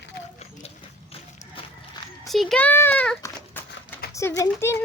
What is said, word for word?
Siga! seventeen